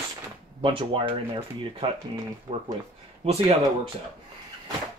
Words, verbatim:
bunch of wire in there for you to cut and work with. We'll see how that works out.